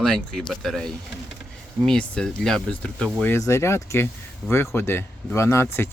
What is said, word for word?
маленької батареї. Місце для бездротової зарядки, виходи дванадцять